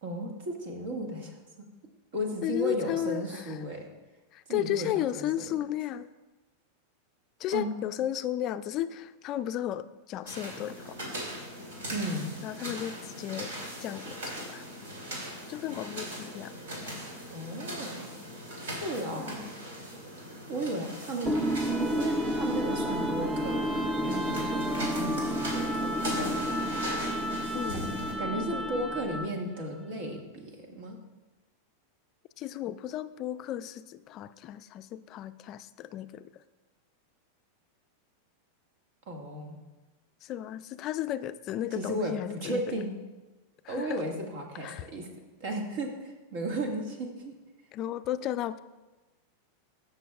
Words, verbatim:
哦，自己录的小说，我只听过有声书哎。对，就像有声书那样，就像有声书那样，只是他们不是会有角色对话，嗯，然后他们就直接这样演出来，就跟广播剧一样。哦，是哦，我以为他们他们那个算播客，嗯，感觉是播客里面的类别吗？其实我不知道播客是指 podcast 还是 podcast 的那个人。哦，是吗？是他是那个指那个东西还是确定？我以为是 podcast 的意思，但没关系。然后我都叫他